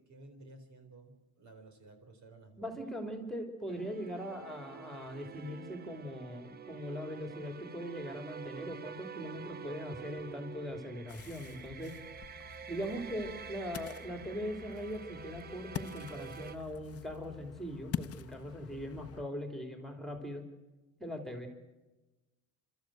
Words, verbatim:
¿Qué vendría siendo la velocidad crucero en las nubes? Básicamente podría llegar a, a- a definirse como, como la velocidad que puede llegar a mantener o cuántos kilómetros puedes hacer en tanto de aceleración. Entonces, digamos que la, la T V S Raider se queda corta en comparación a un carro sencillo, pues el carro sencillo es más probable que llegue más rápido que la T V.